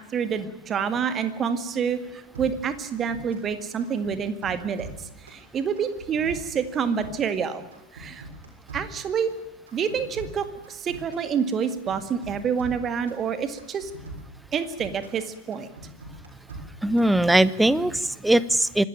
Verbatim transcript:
through the drama, and Kwang Soo would accidentally break something within five minutes. It would be pure sitcom material. Actually, do you think Jungkook secretly enjoys bossing everyone around, or is it just instinct at this point? Hmm, I think it's it